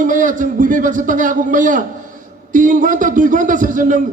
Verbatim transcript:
maya, ceng bui bebek setengah aku maya, tingguan ta, duiguan ta seseneng